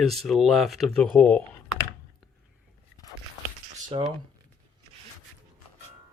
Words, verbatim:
is to the left of the hole. So